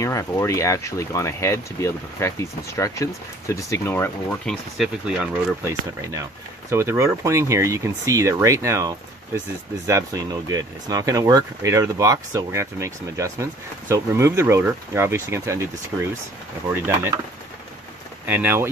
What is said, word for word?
Here I've already actually gone ahead to be able to perfect these instructions, so just ignore it. We're working specifically on rotor placement right now. So with the rotor pointing here, you can see that right now this is this is absolutely no good. It's not going to work right out of the box, so we're going to have to make some adjustments. So remove the rotor. You're obviously going to undo the screws. I've already done it. And now what